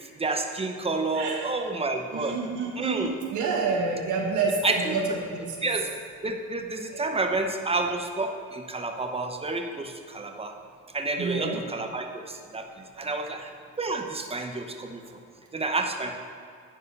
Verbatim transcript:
their skin color. Oh my god. Mm. Yeah, they are blessed I in a lot think of yes. places. There- there- There's a time I went. I was not in Calabar, but I was very close to Calabar, and then there were a lot of Calabar girls in that place, and I was like, "Where are these fine girls coming from?" Then I asked my